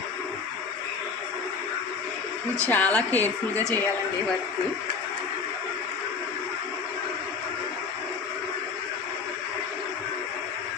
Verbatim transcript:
ఇది చాలా కేర్ఫుల్గా చేయాలండి వర్క్.